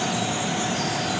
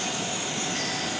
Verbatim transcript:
(no speech)